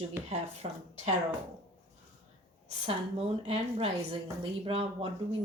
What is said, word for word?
do we have from tarot? Sun, Moon and Rising. Libra, what do we